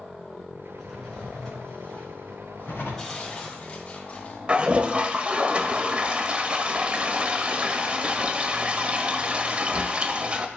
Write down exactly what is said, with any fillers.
(no speech)